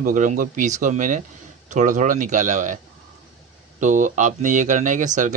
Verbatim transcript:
Buckram को piece को मैंने थोड़ा थोड़ा निकाला हुआ है। तो आपने ये करना है कि सर्कल